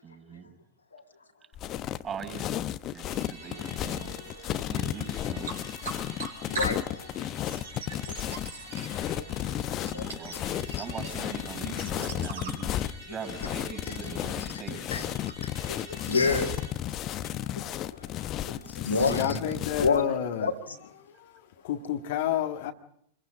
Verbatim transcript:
Mhm. Oh, yeah. Yeah, because they do that. Yeah, you can, um, that's rough. Because I'm watching things on YouTube right now. You driving safety to the state. Yeah. Y'all think that uh, Cuckoo Cow